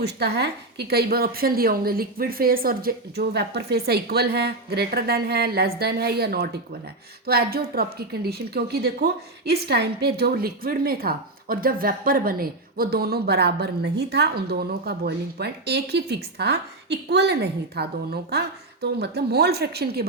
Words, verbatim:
पूछता है कि कई बार ऑप्शन दिए होंगे लिक्विड फेस और जो वेपर फेस है इक्वल है, ग्रेटर देन है, लेस देन है या नॉट इक्वल है। तो एज़ोट्रॉप की कंडीशन, क्योंकि देखो इस टाइम पे जो लिक्विड में था और जब वेपर बने वो दोनों बराबर नहीं था, उन दोनों का बॉइलिंग पॉइंट एक ही फिक्स था, इक्वल नहीं था दोनों का। तो मतलब मोल फ्रैक्शन की